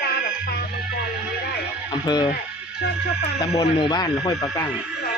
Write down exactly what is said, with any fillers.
อำเภอตำบลหมู่บ้านห้วยปะกั้ง